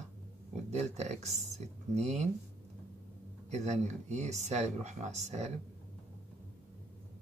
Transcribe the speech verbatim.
والدلتا اكس اتنين، اذا الاي السالب يروح مع السالب